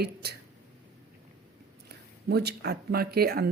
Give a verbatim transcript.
मुझ आत्मा के अंदर